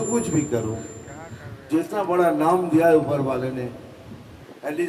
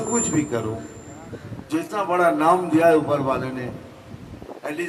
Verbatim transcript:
कुछ भी करूं, जितना बड़ा नाम दिया है ऊपर वाले ने,